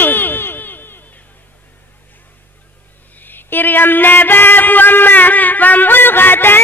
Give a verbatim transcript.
إريم نباب وما وم الغداء